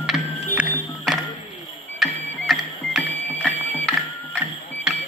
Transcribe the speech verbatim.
(no speech)